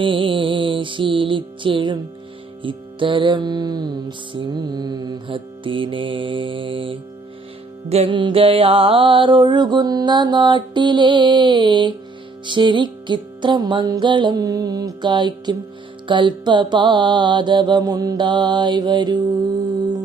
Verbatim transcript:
ശീലിച്ചെഴും ഇത്തരം സിംഹത്തിനെ ഗംഗയാറൊഴുകുന്ന നാട്ടിലെ ശരിക്കിത്ര മംഗളം കായ്ക്കും കൽപ്പപാദവമുണ്ടായി വരൂ.